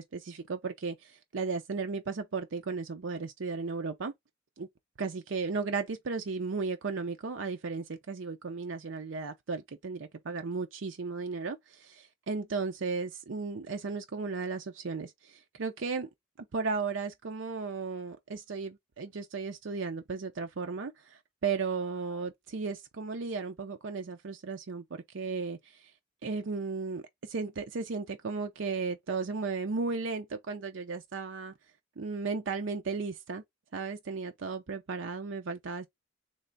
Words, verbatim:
específico porque la idea es tener mi pasaporte y con eso poder estudiar en Europa. Casi que no gratis, pero sí muy económico, a diferencia de que si voy con mi nacionalidad actual, que tendría que pagar muchísimo dinero. Entonces, mm, esa no es como una de las opciones. Creo que por ahora es como estoy, eh, yo estoy estudiando pues de otra forma, pero sí es como lidiar un poco con esa frustración porque em, siente- se siente como que todo se mueve muy lento cuando yo ya estaba mentalmente lista, ¿sabes? Tenía todo preparado, me faltaba